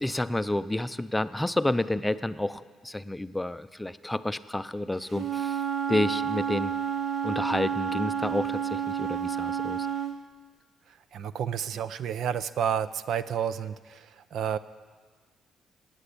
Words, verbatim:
Ich sage mal so, wie hast du dann hast du aber mit den Eltern auch, sage ich mal, über vielleicht Körpersprache oder so dich mit denen unterhalten? Ging's da auch tatsächlich oder wie sah es aus? Ja, mal gucken, das ist ja auch schon wieder her. Das war zweitausend, äh